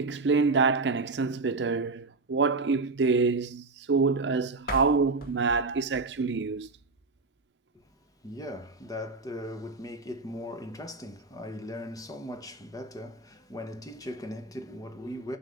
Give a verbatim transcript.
Explain that connections better. What if they showed us how math is actually used? Yeah, that uh, would make it more interesting. I learned so much better when a teacher connected what we were